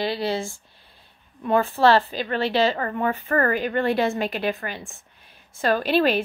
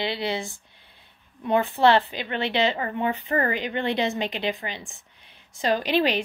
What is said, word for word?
it is more fluff, it really does, or more fur, it really does make a difference. So anyways,